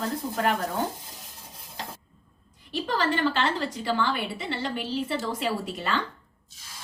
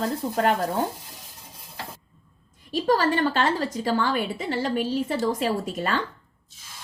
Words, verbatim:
வந்து சூப்பரா வரும். இப்போ வந்து நம்ம கலந்து வச்சிருக்க மாவை எடுத்து நல்ல மெல்லிசா தோசையா ஊத்திக்கலாம்.